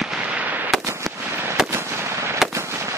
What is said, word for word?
(no speech)